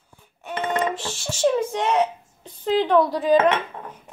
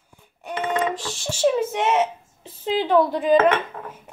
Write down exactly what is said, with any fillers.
Ee, şişemize suyu dolduruyorum.